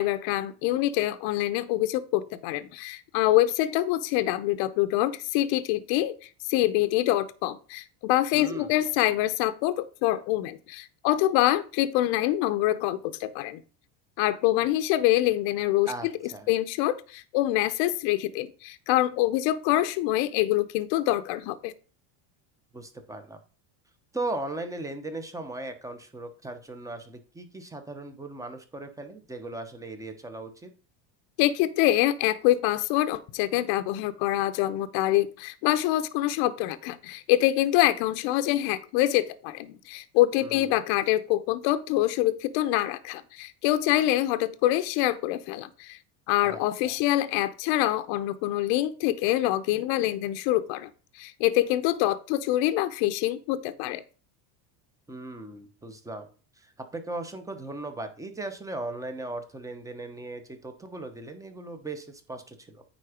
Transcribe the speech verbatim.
Cyber crime ইউনিটে অনলাইনে অভিযোগ করতে পারেন। আ ওয়েবসাইটটা হচ্ছে W W W dot C T টি T C B D dot com বা হুম। ফেসবুকের সাইবার সাপোর্ট ফর ওমেন অথবা ট্রিপল নাইন নম্বরে কল করতে পারেন। আর প্রমাণ হিসেবে লেনদেনের রসিদ, আচ্ছা। স্ক্রিনশট ও মেসেজ রেখে দিন। কারণ অভিযোগ করার সময় এগুলো কিন্তু দরকার হবে। বুঝতে পারলাম। তো অনলাইনে লেনদেনের সময় অ্যাকাউন্ট সুরক্ষার জন্য আসলে কি, কি সাধারণ ভুল মানুষ করে ফেলে যেগুলো আসলে এড়িয়ে চলা উচিত? সেক্ষেত্রে একই পাসওয়ার্ড অনেক জায়গায় ব্যবহার করা, জন্ম তারিখ বা সহজ কোনো শব্দ রাখা, এতে কিন্তু অ্যাকাউন্ট সহজে হ্যাক হয়ে যেতে পারে। ওটিপি হুম। বা কার্ডের গোপন তথ্য সুরক্ষিত না রাখা, কেউ চাইলে হঠাৎ করে শেয়ার করে ফেলা, আর আচ্ছা। অফিসিয়াল অ্যাপ ছাড়া অন্য কোনো লিংক থেকে লগ ইন বা লেনদেন শুরু করা, এতে কিন্তু তথ্য চুরি বা ফিশিং হতে পারে। হুম, বুঝলাম। আপনাকে অসংখ্য ধন্যবাদ। এই যে আসলে অনলাইনে অর্থ লেনদেনের নিয়ে যে তথ্যগুলো দিলেন এগুলো বেশ স্পষ্ট ছিল।